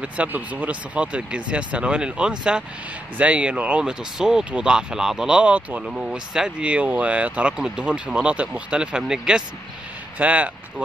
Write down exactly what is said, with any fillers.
بتسبب ظهور الصفات الجنسية الثانوية للأنثى زي نعومة الصوت وضعف العضلات ونمو الثدي وتراكم الدهون في مناطق مختلفة من الجسم. ف